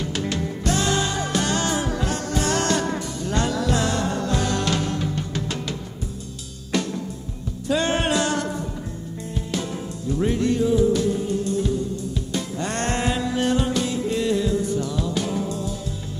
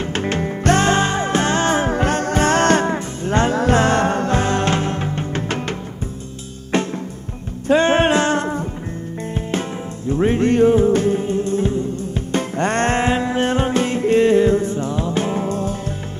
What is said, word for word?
Turn off your radio and let me hear a song.